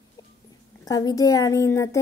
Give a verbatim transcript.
കവിതയാണ് ഇന്നത്തെ